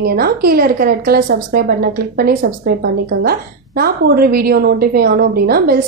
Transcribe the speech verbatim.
ஏன்னா கீழே இருக்க ரெட் கலர் சப்ஸ்கிரைப் பட்டனை கிளிக் பண்ணி சப்ஸ்கிரைப் பண்ணிக்கோங்க. நான் போடுற வீடியோ நோட்டிஃபை ஆனோம் அப்படின்னா பெல்